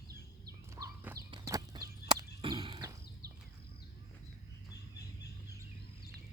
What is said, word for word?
(no speech)